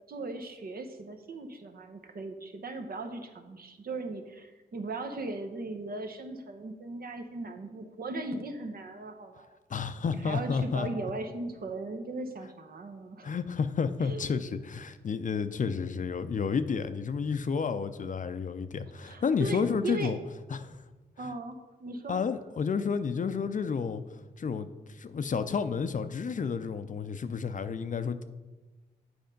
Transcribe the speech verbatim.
作为学习的兴趣的话，你可以去，但是不要去尝试，就是你你不要去给自己的生存增加一些难度，活着已经很难了，好吗？还要去搞野外生存，真的想啥呢？确实，你呃，确实是有有一点，你这么一说啊，我觉得还是有一点。那你说说这种，哦，你说啊，我就说，你就说这种这种小窍门、小知识的这种东西，是不是还是应该说